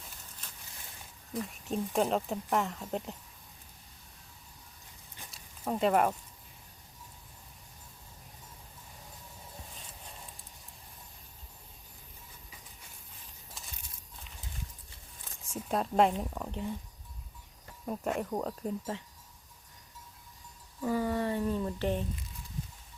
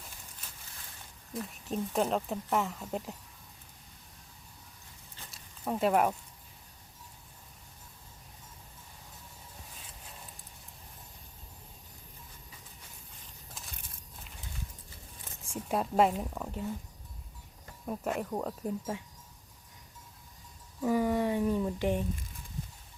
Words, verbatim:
กินต้นดอกจำปาค่ะเบิดเลยต้องแต่ว่าสิตัดใบมันออกอยู่นี่มันไก่หัวเกินไปอ้ยมีหมดแดง